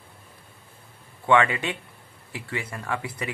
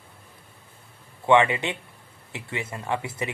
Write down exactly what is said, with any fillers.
Quadratic equation. आप इस तरीके